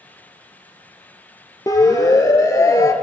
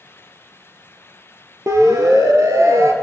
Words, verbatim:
(no speech)